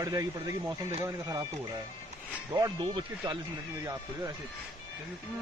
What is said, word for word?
पड़ जाएगी पड़ जाएगी मौसम देखा मैंने खराब तो हो रहा है। दौड़ दो बज के चालीस मिनट में मेरी आप खुल ऐसे